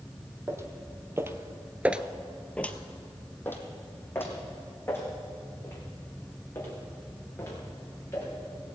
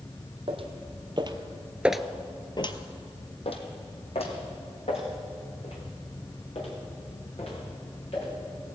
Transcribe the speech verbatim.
(no speech)